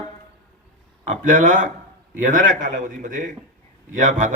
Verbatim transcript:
आपल्याला येणाऱ्या कालावधीमध्ये या भागात